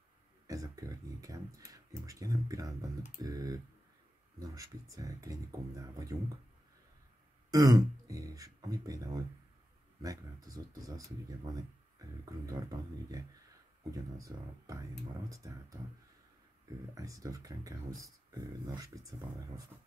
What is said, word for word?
ez a környéken. Ugye most jelen pillanatban ö, Nanospitze klinikumnál vagyunk, és ami például megváltozott az az, hogy ugye van egy Grundorban, hogy ugye ugyanaz a pálya maradt, tehát a Eisenhower Krankenhaus Nanospitze Bauerhof